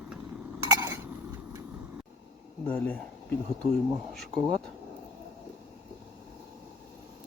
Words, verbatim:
Далі підготуємо шоколад.